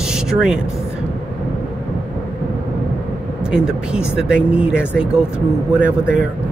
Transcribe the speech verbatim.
strength and the peace that they need as they go through whatever they're